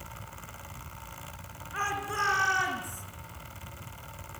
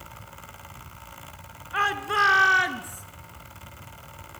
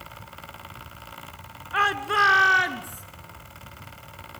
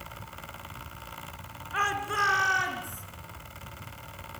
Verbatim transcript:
Advance!